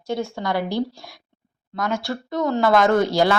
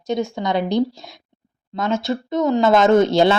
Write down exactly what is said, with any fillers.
హెచ్చరిస్తున్నారండి. మన చుట్టూ ఉన్నవారు ఎలా